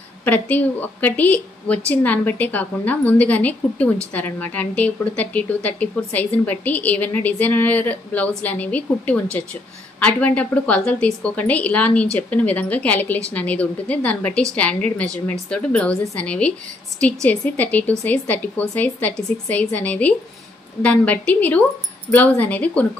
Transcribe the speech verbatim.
ప్రతి ఒక్కటి వచ్చిన దాన్ని బట్టే కాకుండా ముందుగానే కుట్టి ఉంచుతారనమాట. అంటే ఇప్పుడు థర్టీ టూ థర్టీ ఫోర్ సైజుని బట్టి ఏవైనా డిజైనర్ బ్లౌజులు అనేవి కుట్టి ఉంచవచ్చు. అటువంటి అప్పుడు కొలతలు తీసుకోకుండా ఇలా నేను చెప్పిన విధంగా క్యాలిక్యులేషన్ అనేది ఉంటుంది. దాన్ని బట్టి స్టాండర్డ్ మెజర్మెంట్స్ తోటి బ్లౌజెస్ అనేవి స్టిచ్ చేసి thirty two size thirty four size thirty six size అనేది దాన్ని బట్టి మీరు బ్లౌజ్ అనేది కొనుక్కో